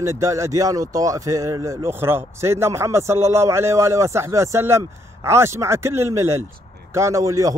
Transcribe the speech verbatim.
الأديان والطوائف الأخرى. سيدنا محمد صلى الله عليه وآله وصحبه وسلم عاش مع كل الملل، كانوا اليهود